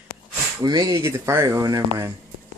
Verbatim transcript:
We may need to get the fire. Oh, never mind.